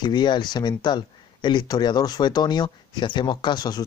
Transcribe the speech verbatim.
describía el semental el historiador Suetonio, si hacemos caso a sus